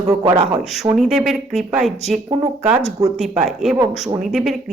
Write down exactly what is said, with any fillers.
করা হয়। শনিদেবের কৃপায় যে কোনো কাজ গতি পায় এবং শনিদেবের